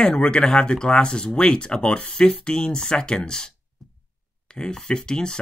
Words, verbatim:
And we're going to have the glasses wait about fifteen seconds. Okay, fifteen seconds.